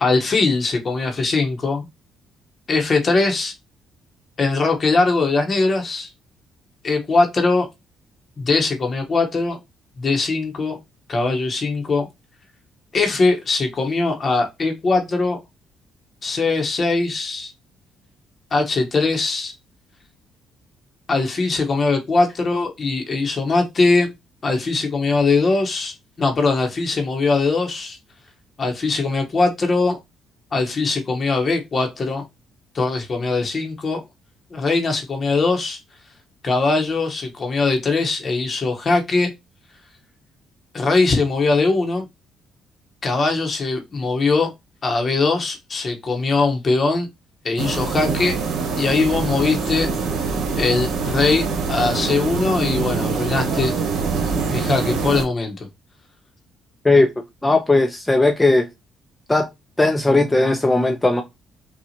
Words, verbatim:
Alfil se comió F cinco. F tres, enroque largo de las negras. E cuatro, D se comió cuatro. D cinco, caballo E cinco. F se comió a E cuatro. C seis, H tres. Alfil se comió a B cuatro y, e hizo mate. Alfil se comió a D dos. No, perdón, alfil se movió a D dos. Alfil se comió a cuatro. Alfil se comió a B cuatro. Torre se comió a D cinco. Reina se comió a D dos. Caballo se comió a D tres e hizo jaque. Rey se movió a D uno. Caballo se movió a B dos. Se comió a un peón e hizo jaque. Y ahí vos moviste el rey a C uno y bueno, arruinaste mi jaque por el momento. Ok, pues, no, pues se ve que está tenso ahorita en este momento, ¿no?